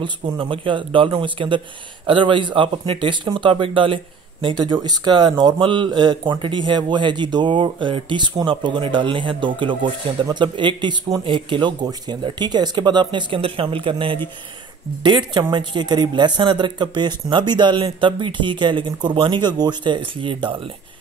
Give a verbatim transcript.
Spoon नमक डाल रहा हूँ इसके अंदर। अदरवाइज़ आप अपने टेस्ट के मुताबिक डालें, नहीं तो जो इसका नॉर्मल क्वांटिटी है वो है जी दो टीस्पून आप लोगों ने डालने हैं दो किलो गोश्त के अंदर, मतलब एक टीस्पून एक किलो गोश्त के अंदर, ठीक है। इसके बाद आपने इसके अंदर शामिल करना है जी डेढ़ चम्मच के करीब लहसुन अदरक का पेस्ट, ना भी डाल लें तब भी ठीक है, लेकिन कुर्बानी का गोश्त है इसलिए डाल लें।